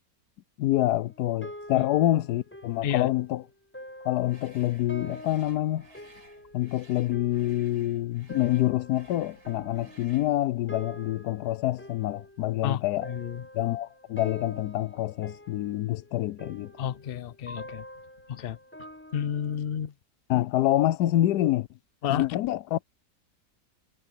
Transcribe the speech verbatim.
Iya betul. Secara Hmm, umum sih. Cuma kalau iya. untuk kalau untuk lebih apa namanya? Untuk lebih menjurusnya tuh anak-anak kimia lebih banyak di pemproses malah bagian kayak Oke. yang mengendalikan tentang proses di industri kayak gitu. Oke, oke, oke. Oke. Hmm. Nah, kalau masnya sendiri nih, Hah? benar nggak kalau